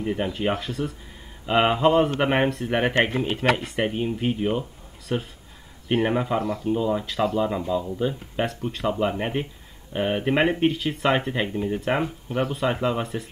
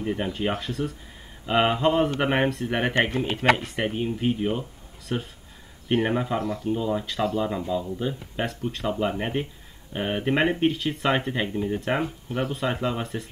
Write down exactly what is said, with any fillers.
Ümid edirəm ki, yaxşısınız. Hal-hazırda mənim sizlərə təqdim etmək istədiyim video sırf dinləmə formatında olan kitablarla bağlıdır. Bəs bu kitablar nədir? Deməli, bir iki saytı təqdim edəcəm və bu saytlar vasitəsilə